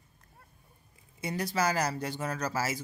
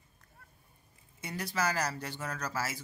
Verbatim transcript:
In this manner, I'm just gonna drop ice